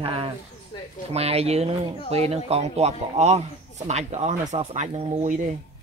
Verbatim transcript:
à mai dưới nó về nó còn toạp có sạch có nó sao sạch nó mùi đi